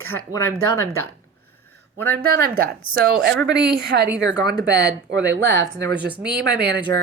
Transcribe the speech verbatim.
when I'm done, I'm done. When I'm done, I'm done. So everybody had either gone to bed or they left, and there was just me, my manager,